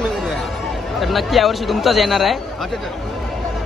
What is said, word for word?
तर नक्की यावर्षी तुमचाच येणार आहे.